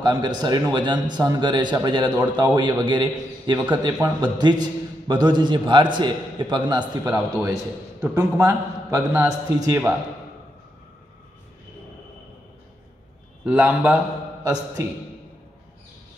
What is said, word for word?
કારણ કે શરીરનું વજન સહન કરે છે, આપણે જ્યારે દોડતા હોઈએ વગેરે એ વખતે પણ બધી જ બધો જે જે ભાર છે એ પગના અસ્થિ પર આવતો હોય છે. તો ટૂંકમાં પગના અસ્થિ જેવા લાંબા અસ્થિ